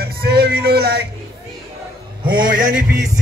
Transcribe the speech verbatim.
Say we know like, oh, any P C.